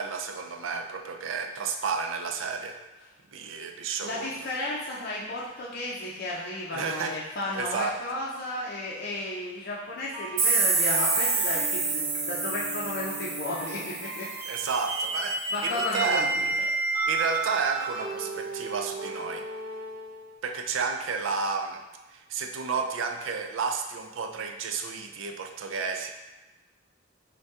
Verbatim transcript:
Secondo me è proprio che traspare nella serie di, di show. La differenza tra i portoghesi che arrivano e fanno esatto. qualcosa e, e i giapponesi li vedono e dicono: ma questi da, da dove sono venuti fuori? Esatto. Ma in, realtà, in realtà è anche una prospettiva su di noi, perché c'è anche la, se tu noti, anche l'asti un po' tra i gesuiti e i portoghesi.